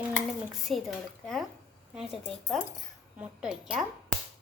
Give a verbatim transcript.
ഇങ്ങനെ മിക്സ് ചെയ്ത് കൊടുക്കുക. അതിനകത്തേക്ക് മുട്ട വയ്ക്കാം.